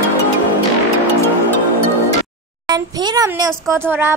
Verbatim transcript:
and फिर हमने उसको थोड़ा